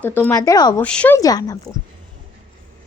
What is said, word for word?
তো তোমাদের অবশ্যই জানাবো।